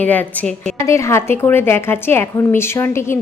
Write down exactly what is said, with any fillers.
যাচ্ছে। আমাদের হাতে করে দেখাচ্ছে। এখন মিশ্রণটি কিন্তু